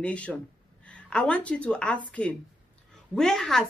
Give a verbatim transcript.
nation. I want you to ask him, where has